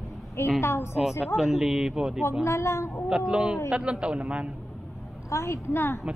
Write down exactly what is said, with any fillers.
eight thousand. Mm. Oh, tatlong libo, di ba? Wag na lang. Oy. Tatlong, tatlong taon naman. Kahit na.